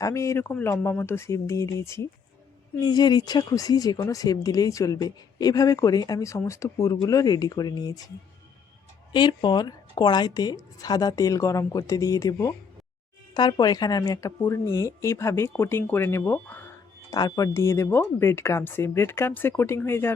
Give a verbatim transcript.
আমি এরকম লম্বা মতো শেপ দিয়ে দিয়েছি। নিজের ইচ্ছা খুশি যে কোনো শেপ দিলেই চলবে। এভাবে করে আমি সমস্ত পুরগুলো রেডি করে নিয়েছি। এরপর কড়াইতে সাদা তেল গরম করতে দিয়ে দেব। তারপর এখানে আমি একটা পুর নিয়ে এইভাবে কোটিং করে নেব। তারপর দিয়ে দেব ব্রেড ক্রাম্বসে। ব্রেড ক্রাম্বসে কোটিং হয়ে যাওয়ার